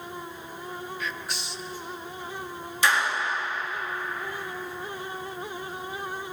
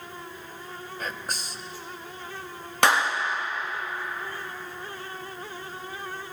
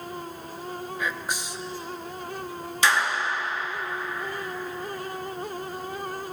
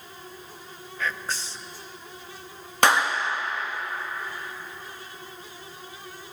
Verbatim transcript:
X.